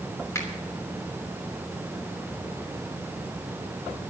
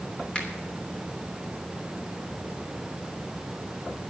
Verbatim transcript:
(no speech)